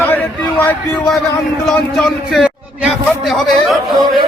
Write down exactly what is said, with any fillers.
Dy dy আন্দোলন চলছে করতে হবে।